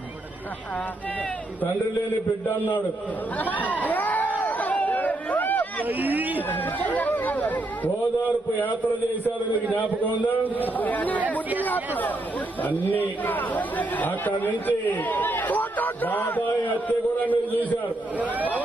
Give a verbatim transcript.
తండ్రి లేని బిడ్డ అన్నాడు. ఓదార్పు యాత్ర చేశాడు, మీకు జ్ఞాపకం ఉందా? అన్ని అక్కడి నుంచి బాబాయ్ హత్య కూడా మీరు చూశారు.